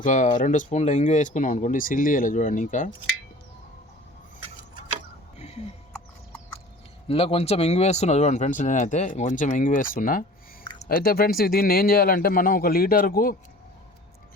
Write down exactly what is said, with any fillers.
ఒక రెండు స్పూన్ల ఇంగు వేసుకున్నాం అనుకోండి, సిల్లియాలి చూడండి. ఇంకా ఇలా కొంచెం ఇంగు వేస్తున్నా చూడండి ఫ్రెండ్స్, నేనైతే కొంచెం ఇంగు వేస్తున్నా. అయితే ఫ్రెండ్స్ దీన్ని ఏం చేయాలంటే మనం ఒక లీటర్కు